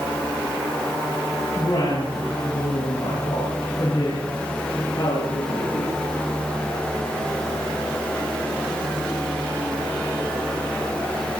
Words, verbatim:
One,